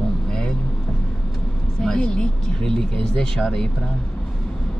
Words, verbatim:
pão velho. Isso é relíquia. Relíquia, eles deixaram aí pra